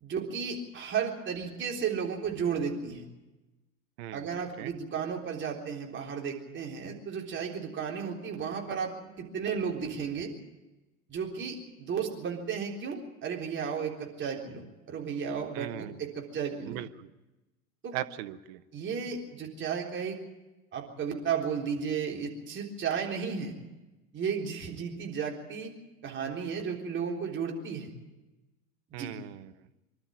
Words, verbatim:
जो कि हर तरीके से लोगों को जोड़ देती है। अगर हुँ, आप ओके। कभी दुकानों पर जाते हैं, बाहर देखते हैं, तो जो चाय की दुकानें होती हैं, वहाँ पर आपको कितने लोग दिखेंगे, जो कि दोस्त बनते हैं, क्यों? "अरे भैया आओ एक कप चाय पी लो। अरे भैया आओ बैठो हुँ, एक कप चाय पी लो।" बिल्कुल, तो एब्सोल्यूटली। ये जो चाय का एक आप कविता बोल दीजिए, ये सिर्फ़ चाय नहीं है, ये एक जी जीती-जागती कहानी है, जो कि लोगों को जोड़ती है। जी। हुँ।